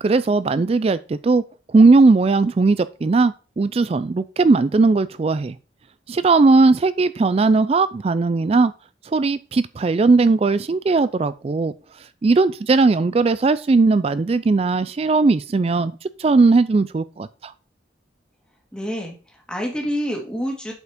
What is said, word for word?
그래서 만들기 할 때도 공룡 모양 종이접기나 우주선, 로켓 만드는 걸 좋아해. 실험은 색이 변하는 화학 반응이나 소리, 빛 관련된 걸 신기해 하더라고. 이런 주제랑 연결해서 할 수 있는 만들기나 실험이 있으면 추천해 주면 좋을 것 같아. 네, 아이들이 우주